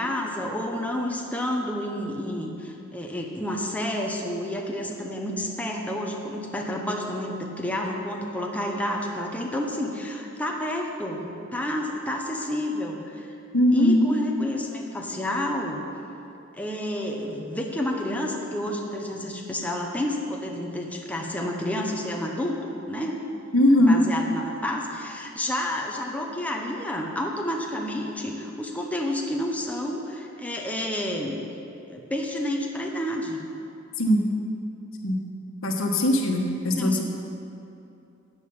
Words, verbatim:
casa ou não estando em, em, é, com acesso, e a criança também é muito esperta, hoje muito esperta, ela pode também criar um ponto, colocar a idade que ela quer, então sim, está aberto, está tá acessível. Uhum. E com reconhecimento facial, é, ver que é uma criança, porque hoje a inteligência artificial ela tem esse poder de identificar se é uma criança ou se é um adulto, né? Uhum. Baseado na base, já, já bloquearia automaticamente os conteúdos que não são é, é, pertinentes para a idade. Sim, sim, faz todo sentido, faz todo sentido.